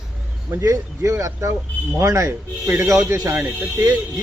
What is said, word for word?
म्हणजे जे आता म्हण आहे पेडगावचे शहाणे, तर ते